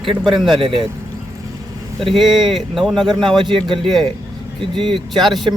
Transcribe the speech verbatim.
मार्केटपर्यंत झालेले आहेत. तर हे नवनगर नावाची एक गल्ली आहे की जी चारशे